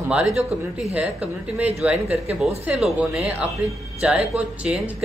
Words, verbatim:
हमारी जो कम्युनिटी है, कम्युनिटी में ज्वाइन करके बहुत से लोगों ने अपनी चाय को चेंज